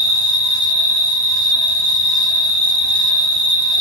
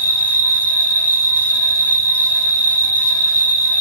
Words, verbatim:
(no speech)